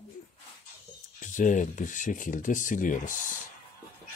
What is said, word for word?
güzel bir şekilde siliyoruz.